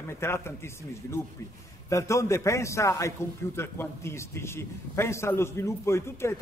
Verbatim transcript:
permetterà tantissimi sviluppi. D'altronde pensa ai computer quantistici, pensa allo sviluppo di tutte le